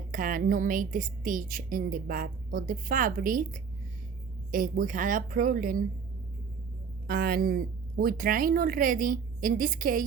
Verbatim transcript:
cannot make the stitch in the back of the fabric. Uh, we had a problem, and we tried already. In this case,